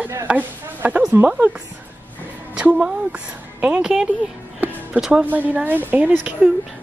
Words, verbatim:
Are, are those mugs? Two mugs and candy for twelve ninety-nine, and it's cute.